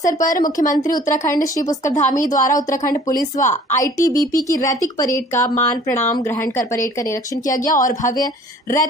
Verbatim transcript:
अवसर पर मुख्यमंत्री उत्तराखंड श्री पुष्कर धामी द्वारा उत्तराखंड पुलिस व आईटीबीपी की रैतिक परेड का मान प्रणाम ग्रहण कर परेड का निरीक्षण किया गया और भव्य रैतिक